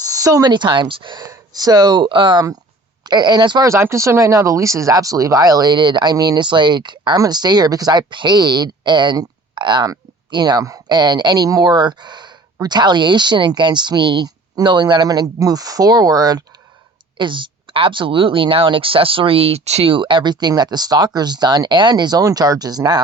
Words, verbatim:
so many times. So, um, and, and as far as I'm concerned right now, the lease is absolutely violated. I mean, it's like, I'm going to stay here because I paid, and, um, you know, and any more retaliation against me, knowing that I'm going to move forward, is absolutely now an accessory to everything that the stalker's done and his own charges now.